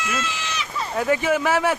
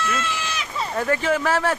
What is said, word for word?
Evet. Evet, Mehmet.